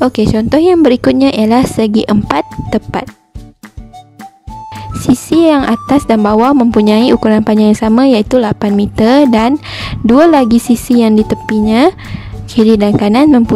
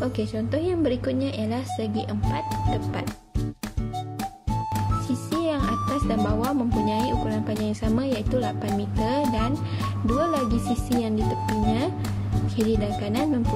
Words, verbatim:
Okey, contoh yang berikutnya ialah segi empat tepat. Sisi yang atas dan bawah mempunyai ukuran panjang yang sama, iaitu lapan meter, dan dua lagi sisi yang di tepinya, kiri dan kanan, mempunyai